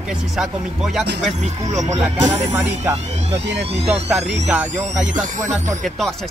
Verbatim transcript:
Que si saco mi polla tú ves mi culo por la cara de marica. No tienes ni tosta rica. Yo galletas buenas porque todas